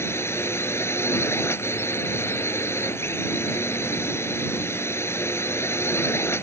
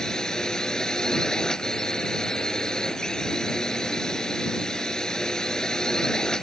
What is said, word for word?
(no speech)